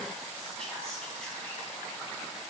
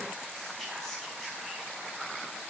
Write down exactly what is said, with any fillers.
(no speech)